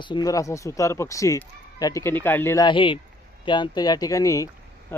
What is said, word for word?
सुंदर असा सुतार पक्षी या ठिकाणी काढलेला आहे. त्यानंतर या ठिकाणी